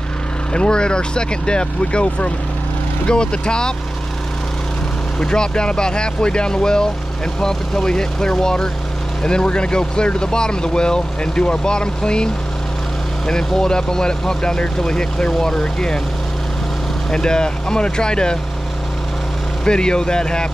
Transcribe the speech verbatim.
and we're at our second depth. We go from, we go at the top, we drop down about halfway down the well and pump until we hit clear water. And then we're gonna go clear to the bottom of the well and do our bottom clean, and then pull it up and let it pump down there until we hit clear water again. And uh, I'm gonna try to video that happen.